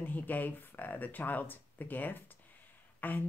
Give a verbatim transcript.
He gave uh, the child the gift, and